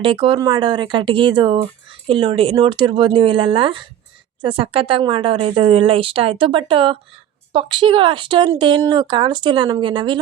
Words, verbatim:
Decor ಮಾಡವ್ರೆ ಕಟ್ಗೆದು. ಇಲ್ಲಿ ನೋಡಿ ನೋಡ್ತಿರ್ಬೋದು ನೀವು ಇಲ್ಲೆಲ್ಲ. ಸೊ ಸಖತ್ತಾಗಿ ಮಾಡವ್ರೆ. ಇದು ಎಲ್ಲ ಇಷ್ಟ ಆಯಿತು. ಬಟ್ ಪಕ್ಷಿಗಳು ಅಷ್ಟೊಂದೇನು ಕಾಣಿಸ್ತಿಲ್ಲ ನಮಗೆ. ನವಿಲು